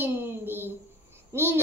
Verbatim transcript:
Hindi. Nini.